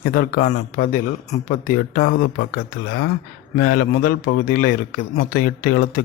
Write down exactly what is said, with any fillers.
இதற்கான பதில் முப்பத்தி எட்டாவது பக்கத்தில் மேலே முதல் பகுதியில் இருக்குது. மொத்தம் எட்டு எழுத்து